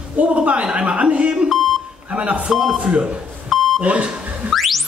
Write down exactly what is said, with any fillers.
Obere Bein einmal anheben, einmal nach vorne führen und